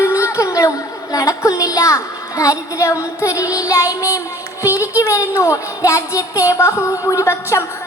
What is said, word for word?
നീക്കങ്ങളും നടക്കുന്നില്ല. ദാരിദ്ര്യവും തൊഴിലില്ലായ്മയും പെരുകി വരുന്നു. രാജ്യത്തെ ബഹുഭൂരിപക്ഷം